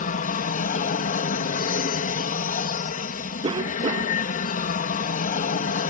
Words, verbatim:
(no speech)